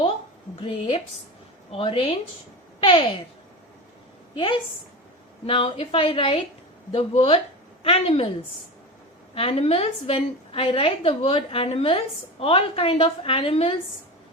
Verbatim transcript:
grapes, orange, pear. Yes. Now if I write the word animals, animals, when I write the word animals, all kind of animals